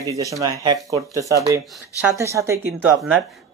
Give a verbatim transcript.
যে সময় হ্যাক করতে চাবে সাথে সাথে কিন্তু আপনার